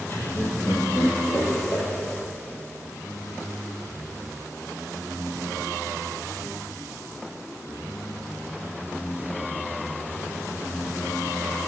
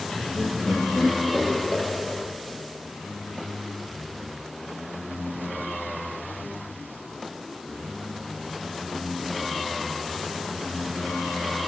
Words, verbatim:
(no speech)